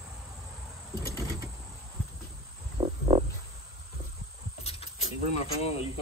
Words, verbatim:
You bring my phone or you come